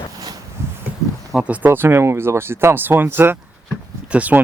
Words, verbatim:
No to jest to, o czym ja mówię. Zobaczcie, tam słońce i te słońce